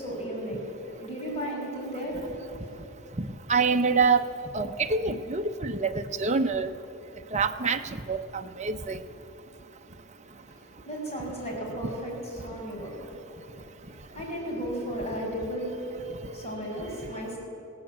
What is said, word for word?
Did you buy anything there? I ended up uh, getting a beautiful leather journal. The craftsmanship was amazing. That sounds like a perfect story. I tend to go for adaptable souvenirs myself.